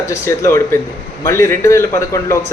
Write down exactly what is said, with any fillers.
చేతిలో ఓడిపోయింది. మళ్ళీ రెండు వేల పదకొండులో